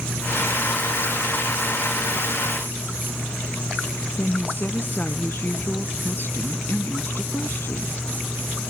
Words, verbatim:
Then he set aside his usual custom and used the first one.